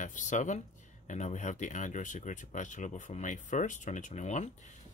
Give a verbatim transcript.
F seven. And now we have the address security patch label from May first, twenty twenty-one.